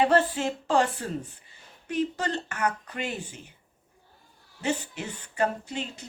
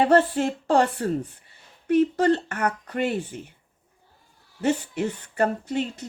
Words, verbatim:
Never say persons. People are crazy. This is completely